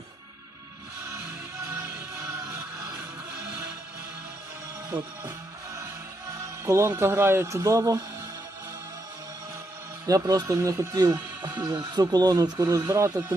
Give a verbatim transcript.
От. Колонка грає чудово. Я просто не хотів цю колоночку розбирати.